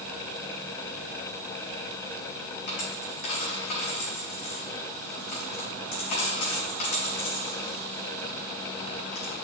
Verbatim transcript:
(no speech)